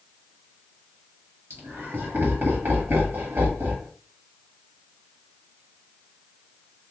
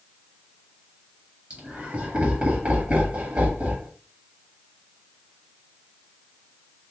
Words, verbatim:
(no speech)